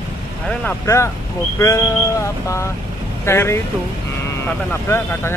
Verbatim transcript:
Akhirnya nabrak mobil apa seri itu, hmm. sampai nabrak katanya